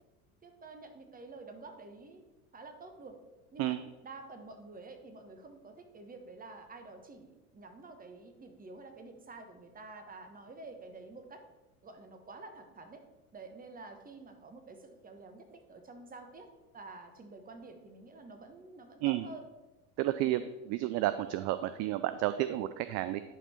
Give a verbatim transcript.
Tiếp nhận những cái lời đóng góp đấy khá là tốt được. Nhưng mà Ừm. đa phần mọi người ấy, thì mọi người không có thích cái việc đấy là ai đó chỉ nhắm vào cái điểm yếu hay là cái điểm sai của người ta và nói về cái đấy một cách, gọi là, nó quá là thẳng thắn ấy. Đấy, nên là khi mà có một cái sự khéo léo nhất định ở trong giao tiếp và trình bày quan điểm thì mình nghĩ là nó vẫn nó vẫn tốt Ừm. hơn. Tức là khi ví dụ như đặt một trường hợp mà khi mà bạn giao tiếp với một khách hàng đi